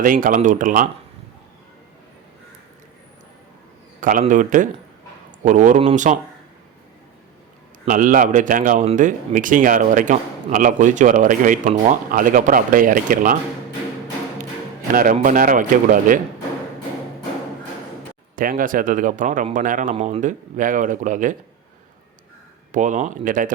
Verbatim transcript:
அதையும் கலந்து விட்டுடலாம். கலந்து விட்டு ஒரு ஒரு நிமிஷம் நல்லா அப்படியே தேங்காய் வந்து மிக்சிங் ஆகிற வரைக்கும் நல்லா கொதித்து வர வரைக்கும் வெயிட் பண்ணுவோம். அதுக்கப்புறம் அப்படியே இறக்கிடலாம். ஏன்னா ரொம்ப நேரம் வைக்கக்கூடாது. தேங்காய் சேர்த்ததுக்கப்புறம் ரொம்ப நேரம் நம்ம வந்து வேக விடக்கூடாது. போதும். இந்த டயத்தில்